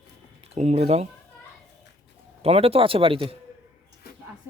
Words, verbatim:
কুমড়ো দাও, টমেটো তো আছে বাড়িতে।